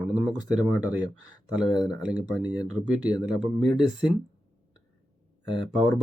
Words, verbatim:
നമുക്ക് സ്ഥിരമായിട്ട് അറിയാം തലവേദന അല്ലെങ്കിൽ പനി, ഞാൻ റിപ്പീറ്റ് ചെയ്യുന്നില്ല. അപ്പം മെഡിസിൻ, പവർ